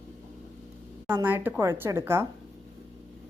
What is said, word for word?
നന്നായിട്ട് കുഴച്ചെടുക്കാം.